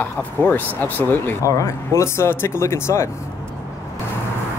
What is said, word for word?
Of course, absolutely. All right, well, let's uh, take a look inside.